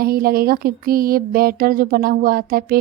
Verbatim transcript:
नहीं लगेगा, क्योंकि ये बैटर जो बना हुआ आता है पेस्ट